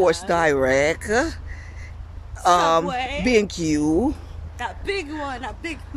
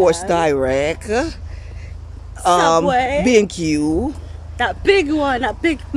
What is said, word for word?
Sports Direct, um, B and Q. That big one, that big